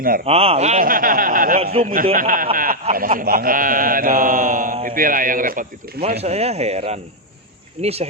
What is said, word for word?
Benar. Ah, lewat Zoom itu. Nggak masuk banget. Aduh, itulah yang repot itu. Cuma saya heran. Ini saya